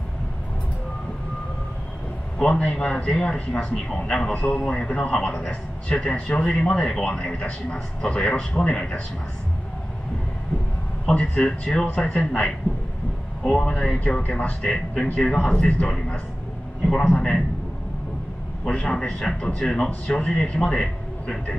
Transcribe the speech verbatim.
ご案内は ジェイアール 東日本長野総合役の浜田です。終点塩尻までご案内をいたします。どうぞよろしくお願いいたします。本日中央西線内大雨の影響を受けまして運休が発生しております。このためご乗車列車途中の塩尻駅まで運転